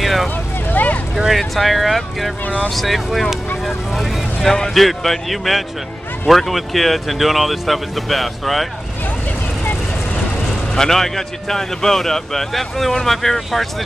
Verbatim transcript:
You know, get ready to tire up, get everyone off safely, hopefully head home. No one Dude, but you mentioned working with kids and doing all this stuff is the best, right? I know I got you tying the boat up, but definitely one of my favorite parts of the